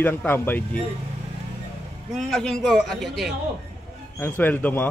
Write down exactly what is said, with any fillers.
Ilang tambay, G? Yung asin ko, asyate. Ang sweldo mo?